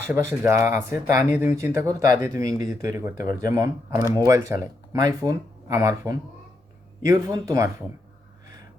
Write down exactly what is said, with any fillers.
আশেপাশে যা আছে তা নিয়ে তুমি চিন্তা করো, তা দিয়ে তুমি ইংরেজি তৈরি করতে পারো। যেমন আমরা মোবাইল চালাই, মাই ফোন আমার ফোন, ইউর ফোন তোমার ফোন।